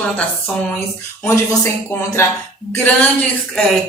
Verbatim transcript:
plantações, onde você encontra grandes é,